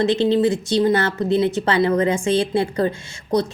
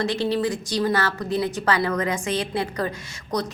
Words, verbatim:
मध्ये की मिरची म्हणा, पुदिन्याची पानं वगैरे असं येत नाहीत, क कोथिंबीर